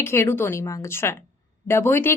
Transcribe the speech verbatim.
ખેડૂતોની માંગ છે. ડભોઈથી